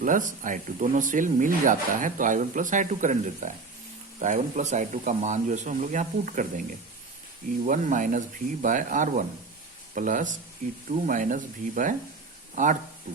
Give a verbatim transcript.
Plus I to, दोनों cell मिल जाता है तो I one plus I to current देता है। तो I one plus I to का मान जो है हम लोग यहाँ पुट कर देंगे, E one minus we bye are one plus E to minus we bye are to.